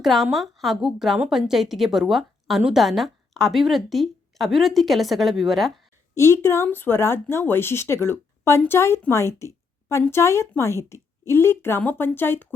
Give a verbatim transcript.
ಗ್ರಾಮ ಹಾಗೂ ಗ್ರಾಮ ಪಂಚಾಯಿತಿಗೆ ಬರುವ ಅನುದಾನ, ಅಭಿವೃದ್ಧಿ ಅಭಿವೃದ್ಧಿ ಕೆಲಸಗಳ ವಿವರ, ಇ ಗ್ರಾಮ್ ಸ್ವರಾಜ್ನ ವೈಶಿಷ್ಟ್ಯಗಳು, ಪಂಚಾಯತ್ ಮಾಹಿತಿ ಪಂಚಾಯತ್ ಮಾಹಿತಿ ಇಲ್ಲಿ ಗ್ರಾಮ ಪಂಚಾಯತ್